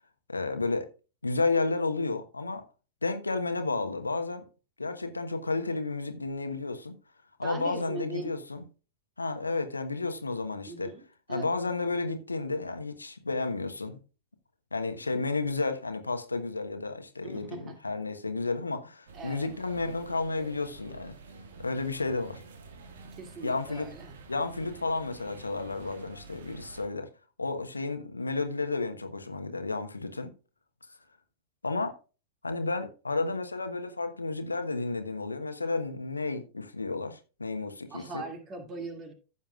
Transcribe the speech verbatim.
Ee, böyle güzel yerler oluyor ama denk gelmene bağlı. Bazen gerçekten çok kaliteli bir müzik dinleyebiliyorsun. Ama Ben de bazen de İzmir'deyim. gidiyorsun. Ha evet, yani biliyorsun o zaman Hı işte. hı. Ha, Evet. bazen de böyle gittiğinde yani hiç beğenmiyorsun. Yani şey, menü güzel, yani pasta güzel ya da işte yemeğin her neyse güzel ama Evet. müzikten memnun kalmayabiliyorsun yani. Öyle bir şey de var. Yan Kesinlikle flüt, öyle. yan flüt falan mesela çalarlar bazen, işte birisi söyler. O şeyin melodileri de benim çok hoşuma gider, yan flütün. Ama hani ben arada mesela böyle farklı müzikler de dinlediğim oluyor. Mesela ney üflüyorlar, ney Ah, musikisi. harika, bayılırım.